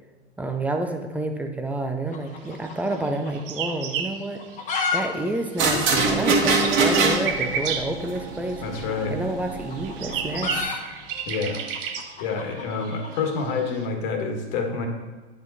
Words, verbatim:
Um, y'all wasn't the clean freak at all. And then I'm like, yeah, I thought about it. I'm like, whoa, you know what? That is nasty. I don't think the door to open this place. That's right. And I'm about to eat. That's nasty. Yeah. Yeah. Um, personal hygiene like that is definitely